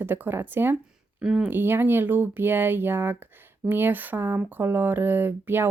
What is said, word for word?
te dekoracje. Ja nie lubię, jak mieszam kolory biało